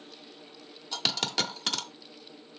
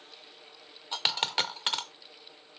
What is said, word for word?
(no speech)